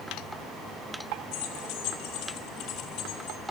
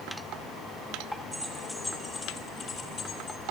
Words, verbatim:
(no speech)